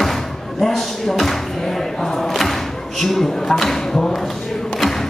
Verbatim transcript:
that she don't care about you. I'm born.